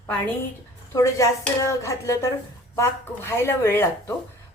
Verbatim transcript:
पाणी थोडं जास्त घातलं तर पाक व्हायला वेळ लागतो,